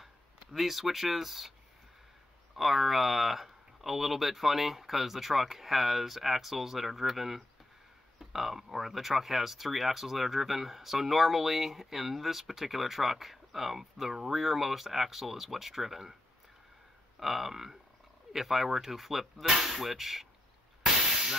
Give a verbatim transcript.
These switches are uh, a little bit funny because the truck has axles that are driven, um, or the truck has three axles that are driven. So normally in this particular truck, um, the rearmost axle is what's driven. Um, if I were to flip this switch,